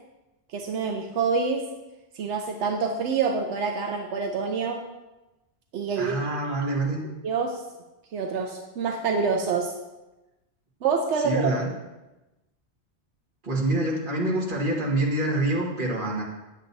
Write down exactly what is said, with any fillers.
que es uno de mis hobbies, si no hace tanto frío, porque ahora acá arrancó el otoño, y hay Ah, vale, vale. días que otros más calurosos. ¿Vos qué Sí, haces? ¿verdad? Pues mira, yo- a mí me gustaría también ir al río, pero a